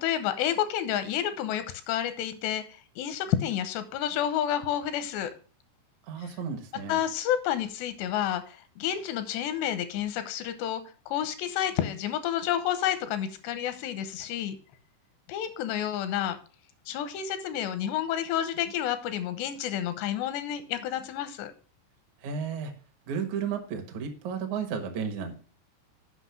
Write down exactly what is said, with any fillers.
例えば、英語圏ではイエルプもよく使われていて、飲食店やショップの情報が豊富です。ああ、そうなんですまた、ね。スーパーについては、現地のチェーン名で検索すると、公式サイトや地元の情報サイトが見つかりやすいですし、ペイクのような商品説明を日本語で表示できるアプリも現地での買い物に役立ちます。へえ、Google マップやトリップアドバイザーが便利な